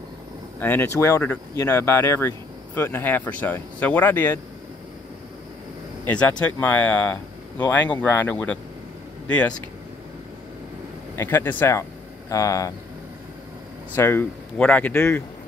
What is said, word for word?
and it's welded, you know, about every foot and a half or so. So what I did is I took my uh, little angle grinder with a disc and cut this out. Uh, so what I could do